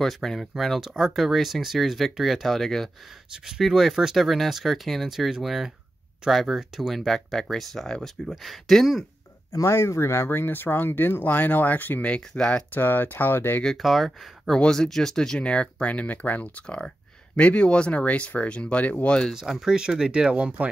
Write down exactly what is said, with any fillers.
course, Brandon McReynolds, ARCA Racing Series victory at Talladega Superspeedway. First ever NASCAR K&N Series winner, driver to win back-to-back races at Iowa Speedway. Didn't, am I remembering this wrong? Didn't Lionel actually make that uh, Talladega car? Or was it just a generic Brandon McReynolds car? Maybe it wasn't a race version, but it was. I'm pretty sure they did at one point